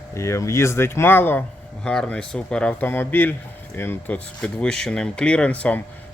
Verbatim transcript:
Їздить мало, гарний супер автомобіль, він тут з підвищеним кліренсом,